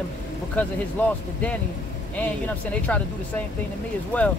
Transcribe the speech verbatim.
because of his loss to Danny. And, you know what I'm saying, they try to do the same thing to me as well.